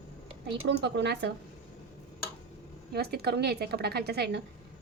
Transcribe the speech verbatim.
इकडून पकडून असं व्यवस्थित करून घ्यायचं आहे कपडा खालच्या साईडनं.